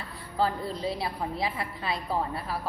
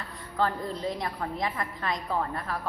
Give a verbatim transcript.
ก่อนอื่นเลยเนี่ยขออนุญาตทักทายก่อนนะคะ